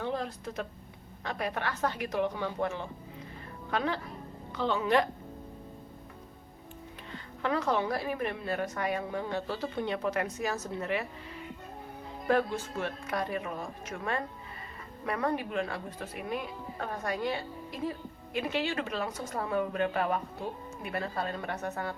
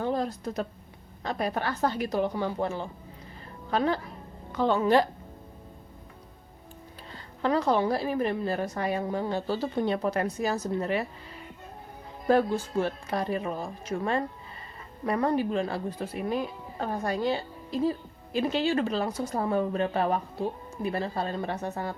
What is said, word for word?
lo harus tetap apa ya terasah gitu loh kemampuan lo. Karena kalau enggak karena kalau enggak ini benar-benar sayang banget. Lo tuh punya potensi yang sebenarnya bagus buat karir lo, cuman memang di bulan Agustus ini rasanya ini ini kayaknya udah berlangsung selama beberapa waktu di mana kalian merasa sangat